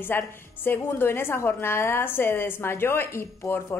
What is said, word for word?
Segundo, en esa jornada se desmayó y por fortuna